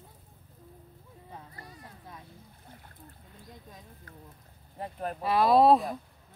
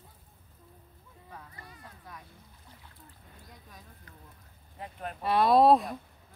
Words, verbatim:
ป่าหอยสังกายมันได้จอยลูกอยู่ได้จอยเอา